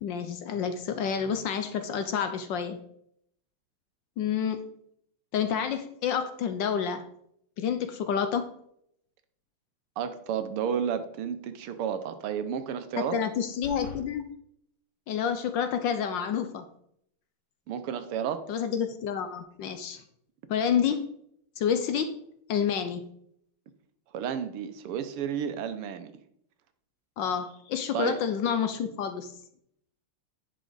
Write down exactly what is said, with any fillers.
ماشي اسألك سؤال. بص معلش لك سؤال صعب شوية. مم. طب انت عارف ايه اكتر دولة بتنتج شوكولاتة؟ اكتر دولة بتنتج شوكولاتة؟ طيب ممكن حتى لو اختيارات؟ تشتريها كده، اللي هو شوكولاتة كذا معروفة. ممكن طب اختيارات. بص هديك اختيارات. ماشي. هولندي، سويسري، ألماني. هولندي، سويسري، الماني. اه، ايه الشوكولاتة طيب اللي نوع مشهور خالص؟